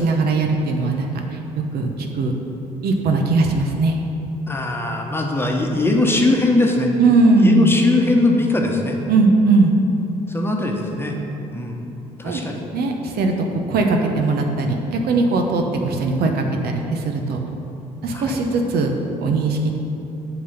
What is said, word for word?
ながらやるっていうのはなんかよく聞く一歩な気がしますね。ああ、まずは家の周辺ですね。うん、家の周辺の美化ですね。うんうん、そのあたりですね。うん、確かにね、してるとこう声かけてもらったり、逆にこう通っていく人に声かけたりってすると少しずつこう認識